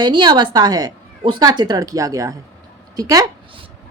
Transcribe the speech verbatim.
दयनीय अवस्था है उसका चित्रण किया गया है। ठीक है,